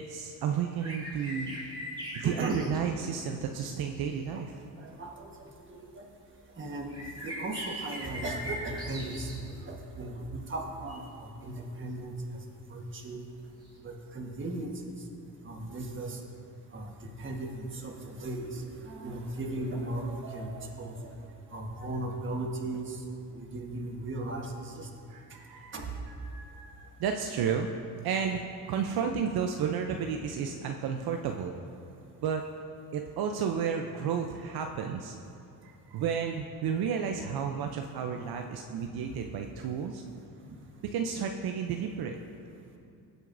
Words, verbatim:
It's awakening to the underlying system that sustains daily life. And it also highlights the ways, you know, we talk about independence as a virtue, but conveniences um, make us uh, dependent in sorts of ways. You know, giving them up, we can expose um, vulnerabilities we didn't even realize existed. That's true, and confronting those vulnerabilities is uncomfortable, but it also where growth happens. When we realize how much of our life is mediated by tools, we can start making deliberate